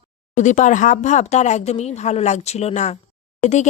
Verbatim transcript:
সুদীপার হাবভাব তার একদমই ভালো লাগছিল না। এদিকে